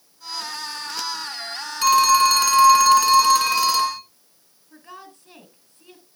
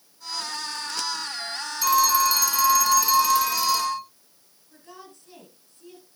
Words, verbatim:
For God's sake, see if